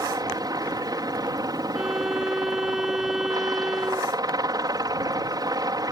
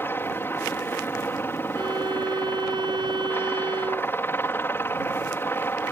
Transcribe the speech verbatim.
(no speech)